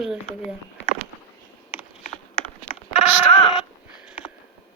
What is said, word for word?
Bir dakika.